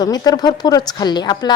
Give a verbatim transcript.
मी तर भरपूरच खाल्ली. आपला